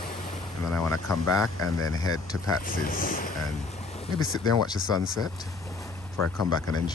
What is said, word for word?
And then I want to come back and then head to Patsy's and maybe sit there and watch the sunset before I come back and enjoy.